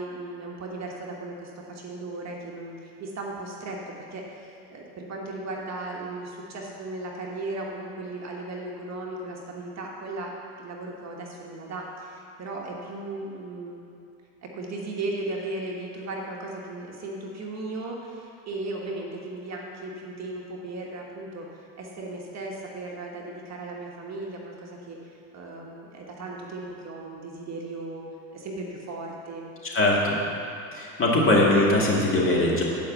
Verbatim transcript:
è un po' diversa da quello che sto facendo ora e che mi sta un po' stretto, perché per quanto riguarda il successo nella carriera o comunque a livello economico, la stabilità, quella il lavoro che ho adesso me la dà, però è più mh, ecco, il desiderio di avere, di trovare qualcosa che sento più mio e ovviamente che mi dia anche più tempo per appunto essere me stessa, per da dedicare alla mia famiglia, qualcosa che uh, è da tanto tempo che ho un desiderio sempre più forte. Certo. Ma tu quale abilità senti di avere già?